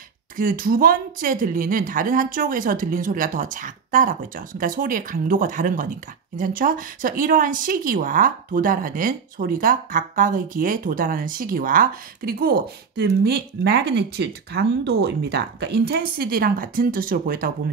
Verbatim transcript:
그 두 번째 들리는 다른 한쪽에서 들리는 소리가 더 작다라고 했죠. 그러니까 소리의 강도가 다른 거니까. 괜찮죠? 그래서 이러한 시기와 도달하는 소리가 각각의 귀에 도달하는 시기와 그리고 그 magnitude 강도입니다. 그러니까 intensity랑 같은 뜻으로 보였다고 보면